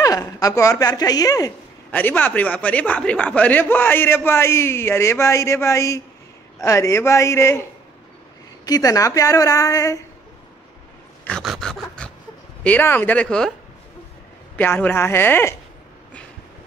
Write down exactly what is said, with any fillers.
आपको और प्यार चाहिए? अरे बाप रे बाप, अरे बाप रे बाप, अरे भाई रे भाई, अरे भाई रे भाई, अरे भाई रे, कितना प्यार हो रहा है। ए राम, इधर देखो, प्यार हो रहा है।